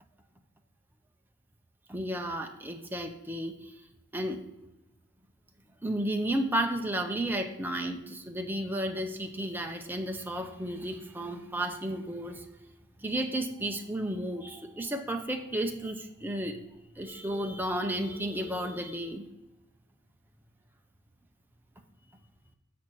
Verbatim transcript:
Yeah, exactly. And Millennium Park is lovely at night. So the river, the city lights, and the soft music from passing boats create this peaceful mood. So it's a perfect place to uh, show down and think about the day.